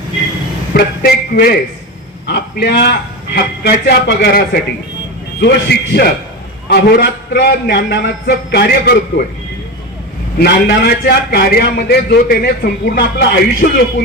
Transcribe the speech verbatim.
प्रत्येक वेळेस आपल्या हक्काच्या पगारासाठी जो शिक्षक अहोरात्र ज्ञानदानाचं कार्य करतोय, ज्ञानदानाच्या कार्यामध्ये जो त्याने संपूर्ण आपलं आयुष्य झोकून